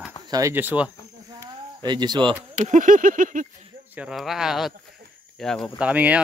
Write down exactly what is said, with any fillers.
Saya Joshua. Eh Joshua. Syararat. Ya, pupunta kami ngayon.